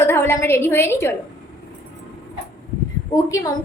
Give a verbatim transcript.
তাহলে আমরা রেডি হয়ে নিই, চলো। ওকে মম।